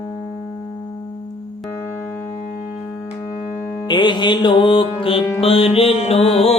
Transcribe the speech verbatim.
ਇਹ ਲੋਕ ਪਰਲੋਕ